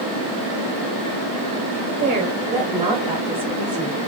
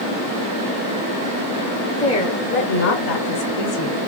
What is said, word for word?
There, let not that displease you.